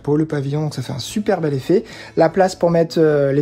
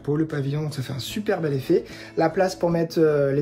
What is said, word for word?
Pour le pavillon, ça fait un super bel effet. La place pour mettre euh, les